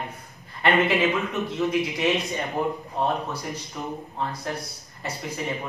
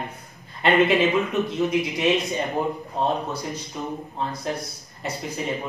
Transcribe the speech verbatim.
and we can able to give the details about all questions to answers, especially about